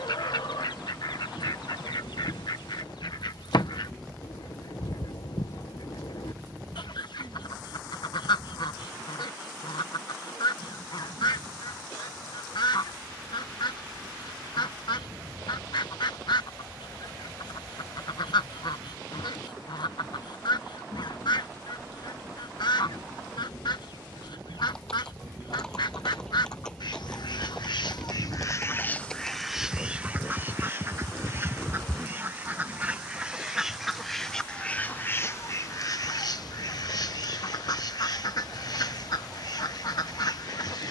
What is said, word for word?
(no speech)